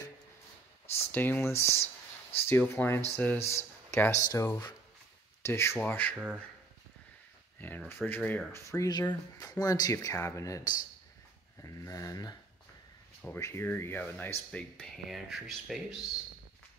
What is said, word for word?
stainless steel appliances, gas stove, dishwasher, and refrigerator and freezer. Plenty of cabinets. And then over here you have a nice big pantry space.